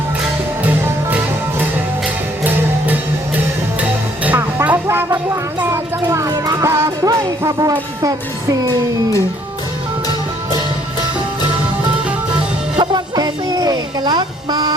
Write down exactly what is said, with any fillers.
ออกมาขบวนเซนซีนะคะด้วยขบวนเซนซีขบวนเซนซีเอกลักษณ์มา